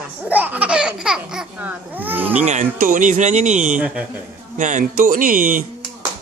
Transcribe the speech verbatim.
Ni ngantuk ni sebenarnya ni. Ngantuk ni.